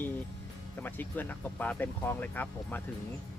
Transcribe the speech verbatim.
สมาชิกเพื่อนนักตกปลาเต็มคลองเลยครับผมมาถึง